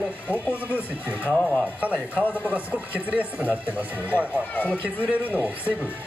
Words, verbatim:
方向図ブースっていう革はかなり革底がすごく削れやすくなってますので、はいはいはい、その削れるのを防ぐ